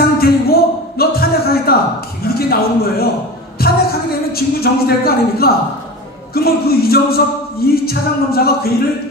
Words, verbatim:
상태이고 너 탄핵하겠다 이렇게 나오는 거예요. 탄핵하게 되면 직무 정지될 거 아닙니까? 그러면 그 이정섭 이 차장검사가 그 일을